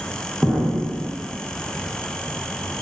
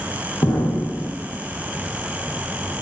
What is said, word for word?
(no speech)